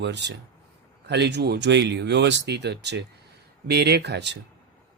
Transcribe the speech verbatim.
છે. ખાલી જુઓ, જોઈ લ્યો, વ્યવસ્થિત જ છે. બે રેખા છે,